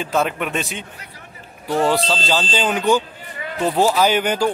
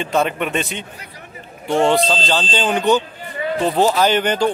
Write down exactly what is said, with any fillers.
तारक परदेसी, तो सब जानते हैं उनको, तो वो आए हुए हैं। तो